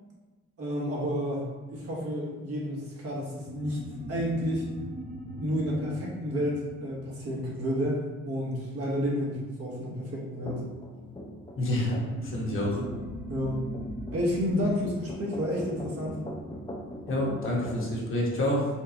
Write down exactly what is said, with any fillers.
Ähm, aber ich hoffe, jedem ist klar, dass es nicht eigentlich nur in einer perfekten Welt äh, passieren würde. Und leider leben wir nicht so auf einer perfekten Welt. Ja, finde ich auch. Ja. Ey, vielen Dank fürs Gespräch, war echt interessant. Ja, danke fürs Gespräch. Ciao.